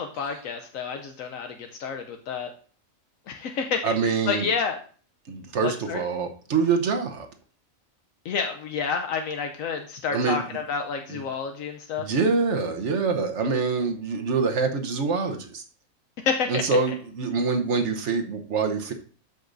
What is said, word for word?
a podcast though. I just don't know how to get started with that. I But mean, yeah, first what's of sorry? all, through your job. Yeah, yeah. I mean, I could I start talking mean, about like zoology and stuff. yeah, yeah. I mean, you- you're the happy zoologist, and so you, when when you feel while you